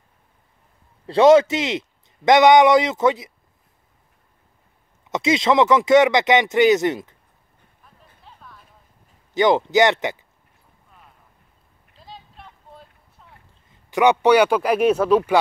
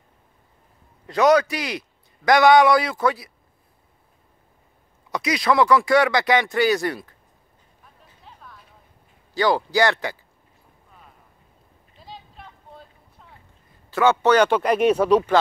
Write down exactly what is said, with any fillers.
Zsolti, bevállaljuk, hogy a Kishamokon körbe kentrézünk. Hát ezt ne vállaljuk. Jó, gyertek. De nem trappoltunk, Sanyi. Trappoljatok egész a duplát.